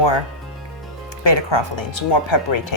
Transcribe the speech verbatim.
more beta-carotene, some more peppery taste.